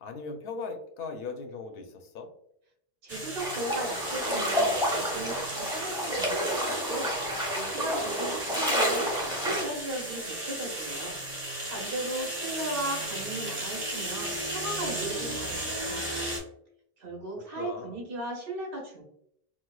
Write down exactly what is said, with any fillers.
아니면 평화가 이어진 경우도 있었어? 재구성 공간 앞에서는 대신 다시 새로운 연락을 받고 온화하고 확실히 생명력이 대표적이에요. 반대로 신뢰와 반응이 남아있으면 평화가 이루어지지 않아요. 결국 사회 그렇구나. 분위기와 신뢰가 중